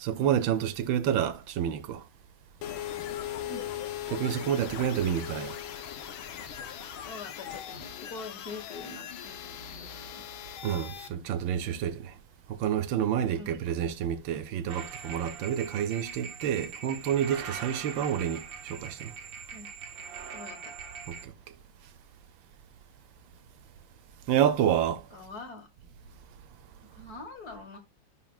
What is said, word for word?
そこまでちゃんとしてくれたらちょっと見に行くわ。特にそこまでやってくれないと見に行かない。うん、それちゃんと練習しといてね。他の人の前で一回プレゼンしてみて、フィードバックとかもらった上で改善していって、本当にできた最終版を俺に紹介してね。うん、オッケーオッケー。え、あとはなんだろうな。